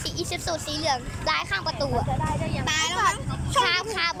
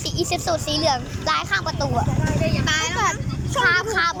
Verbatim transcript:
สีอีซูซูสีเหลืองลายข้างประตูอะตายแล้วคาคา